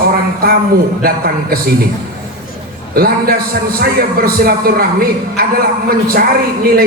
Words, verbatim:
Orang tamu datang ke sini. Landasan saya bersilaturahmi adalah mencari nilai